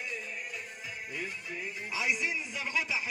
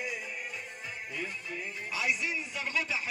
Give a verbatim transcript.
عايزين زغلوطه